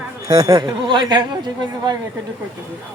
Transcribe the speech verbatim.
mobile দেখো ঠিক আছে ভাই মেকানিক করতেছি